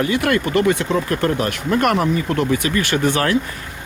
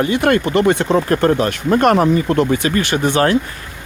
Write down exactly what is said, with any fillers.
літра і подобається коробка передач. В Мегана мені подобається більше дизайн.